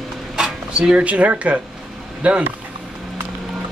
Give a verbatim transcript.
Sea urchin haircut. Done.